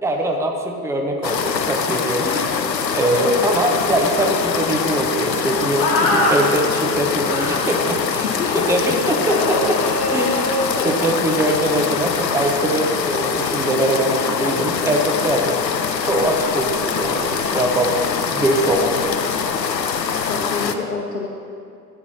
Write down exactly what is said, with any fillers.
Yani biraz absürt bir örnek oldu. Ee, ama yani tabii ki de bilgi oluyor. Çekiyoruz, evde şirket yapıyoruz. Çok mutlu görsel olarak aykırı düşüncelere ben duydum. Erkeklerde çoğu açık oluyor. Daha fazla görüş olmak.